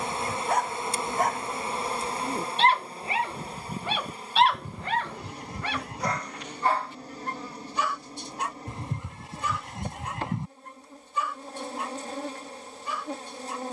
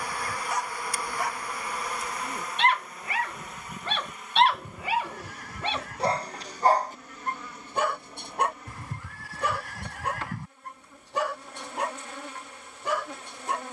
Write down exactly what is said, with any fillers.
(no speech)